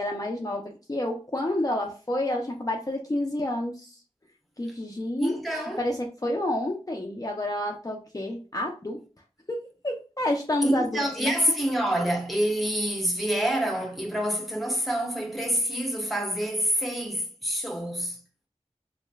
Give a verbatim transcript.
era mais nova que eu. Quando ela foi, ela tinha acabado de fazer quinze anos. Que dia, então... parecia que foi ontem. E agora ela tá o quê? Adulta. É, estamos então, adultos. E assim, olha, eles vieram, e para você ter noção, foi preciso fazer seis shows